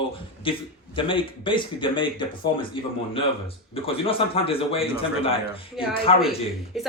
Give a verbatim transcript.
they make basically they make the performance even more nervous, because you know sometimes there's a way in terms of like yeah. encouraging. Yeah,